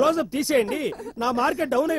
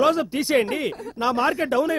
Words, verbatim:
రోజు తీసేయండి, నా మార్కెట్ డౌన్